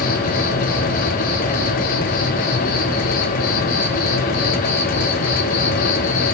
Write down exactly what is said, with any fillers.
(no speech)